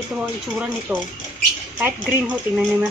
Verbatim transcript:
Ito ho, itsura nito. Kahit green ho, tingnan nyo